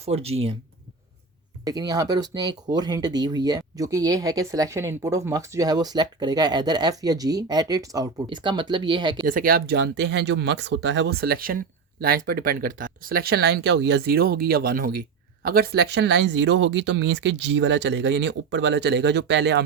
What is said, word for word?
For G M. लेकिन यहाँ पर उसने एक और हिंट दी हुई है जो कि ये है कि सिलेक्शन इनपुट ऑफ मक्स जो है वो सिलेक्ट करेगा एदर एफ या जी एट इट्स आउटपुट। इसका मतलब ये है कि जैसा कि आप जानते हैं जो मक्स होता है वो सिलेक्शन लाइन्स पर डिपेंड करता है। तो सिलेक्शन लाइन क्या होगी, या जीरो होगी या वन होगी। अगर सिलेक्शन लाइन जीरो होगी तो मीन्स के जी वाला चलेगा, यानी ऊपर वाला चलेगा जो पहले